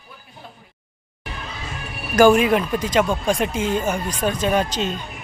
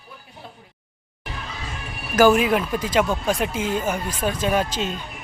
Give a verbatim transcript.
गौरी गणपतीच्या बाप्पासाठी विसर्जनाची